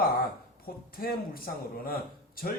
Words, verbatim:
포테물상으로는 절